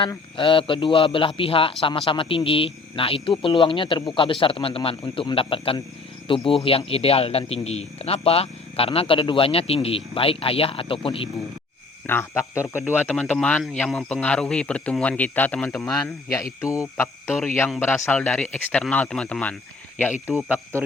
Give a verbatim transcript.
eh, kedua belah pihak sama-sama tinggi, nah itu peluangnya terbuka besar teman-teman untuk mendapatkan tubuh yang ideal dan tinggi. Kenapa? Karena kedua-duanya tinggi, baik ayah ataupun ibu. Nah, faktor kedua teman-teman yang mempengaruhi pertumbuhan kita teman-teman, yaitu faktor yang berasal dari eksternal teman-teman, yaitu faktor